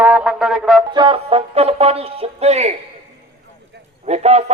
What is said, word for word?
मंडळीकडे संकल्प आणि सिद्धी विकास